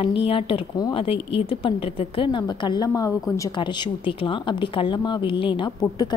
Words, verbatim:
தண்ணியாட்டம் இருக்கும். அதை இது பண்ணுறதுக்கு நம்ம கடல மாவு கொஞ்சம் கரைச்சி ஊற்றிக்கலாம். அப்படி கடல மாவு இல்லைன்னா பொட்டுக்கடலை